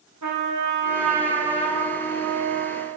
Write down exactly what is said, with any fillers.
(no speech)